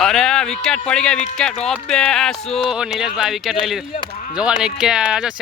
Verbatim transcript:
અરે વિકેટ પડી ગઈ વિકેટ ઓબે શું નિલેશભાઈ વિકેટ લઈ લીધી જો નિકેટ